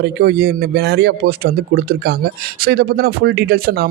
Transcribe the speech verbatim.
வரைக்கும் நிறைய போஸ்ட் வந்து கொடுத்துருக்காங்க. ஸோ இதை பற்றின ஃபுல் டீட்டெயில்ஸை நாம்